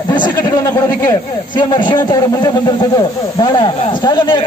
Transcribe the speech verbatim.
ದೃಶ್ಯ ಕಟ್ಟಿಗಳನ್ನ ಕೊಡೋದಕ್ಕೆ ಸಿಎಂ ಶಿವಾಂತ್ ಅವರ ಮುಂದೆ ಬಂದಿರುತ್ತದೆ ಬಹಳ ಶ್ಲಾಘನೀಯ.